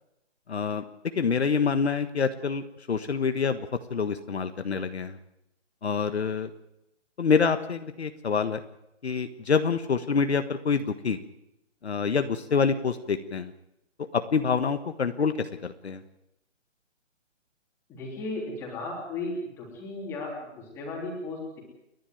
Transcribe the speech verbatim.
अ, देखिए मेरा ये मानना है कि आजकल सोशल मीडिया बहुत से लोग इस्तेमाल करने लगे हैं और तो मेरा आपसे एक देखिए एक सवाल है कि जब हम सोशल मीडिया पर कोई दुखी अ, या गुस्से वाली पोस्ट देखते हैं, तो अपनी भावनाओं को कंट्रोल कैसे करते हैं? देखिए, जब आप कोई दुखी या गुस्से वाली पोस्ट